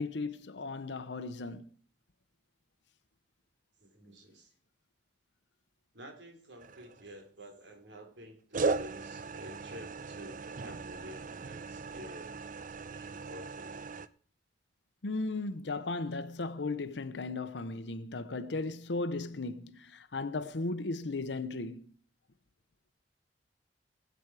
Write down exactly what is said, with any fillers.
Trips on the horizon. Nothing concrete yet, but I'm helping to place a trip to Japan within next year or two. Hmm, Japan, that's a whole different kind of amazing. The culture is so distinct and the food is legendary.